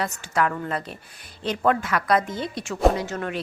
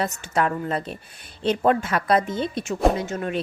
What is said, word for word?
Just দারুণ লাগে। এরপর ঢাকা দিয়ে কিছুক্ষণের জন্য